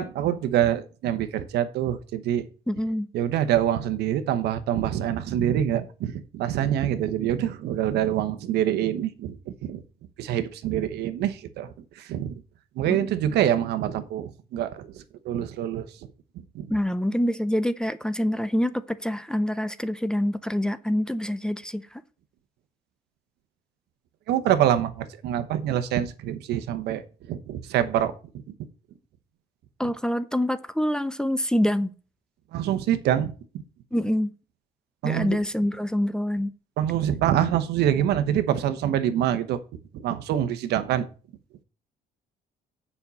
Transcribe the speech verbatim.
Aku juga nyambi kerja tuh, jadi Mhm. ya udah ada uang sendiri tambah tambah seenak sendiri nggak rasanya gitu. Jadi ya udah udah udah ada uang sendiri ini, bisa hidup sendiri ini gitu. Mungkin itu juga yang menghambat aku nggak lulus-lulus. Nah, mungkin bisa jadi kayak konsentrasinya kepecah antara skripsi dan pekerjaan, itu bisa jadi sih, Kak. Kamu berapa lama ngerja ngapa, nyelesain skripsi sampai sempro? Oh, kalau tempatku langsung sidang. Langsung sidang? Mhm. Nggak ada Langsung sempro-semproan. Langsung si ah ah, langsung sidang gimana? Jadi bab satu sampai lima gitu, langsung disidangkan?